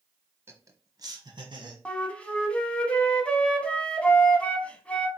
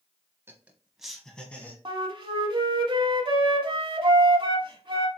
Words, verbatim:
(no speech)